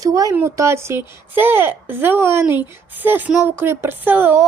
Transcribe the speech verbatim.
Кілай мутації, це зелений, це знову крипер, це Леон.